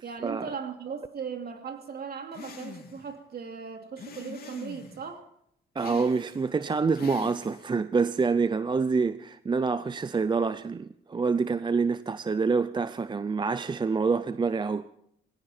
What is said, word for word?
يعني انت ف لما خلصت مرحلة الثانوية العامة ما كانش طموحك ت- تخش كلية التمريض صح؟ هو مش ما كانش عندي طموح اصلا بس يعني كان قصدي ان انا اخش صيدله عشان والدي كان قال لي نفتح صيدليه وبتاع، فكان معشش الموضوع في دماغي اهو.